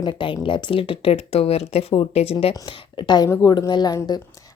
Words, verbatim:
time ലാപ്സിൽ ഇട്ടിട്ട് എടുത്തു, വെറുതെ ഫൂട്ടേജിൻ്റെ ടൈം കൂടുന്നല്ലാണ്ട്